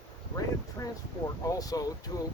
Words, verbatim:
Grand Transport also to